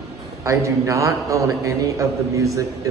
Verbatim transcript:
I do not own any of the music